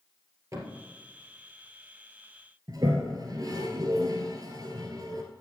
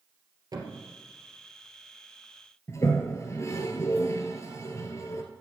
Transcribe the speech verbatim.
(no speech)